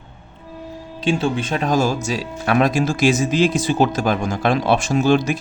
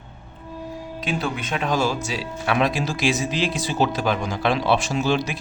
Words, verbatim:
কিন্তু বিষয়টা হলো যে আমরা কিন্তু কেজি দিয়ে কিছু করতে পারবো না, কারণ অপশনগুলোর দিকে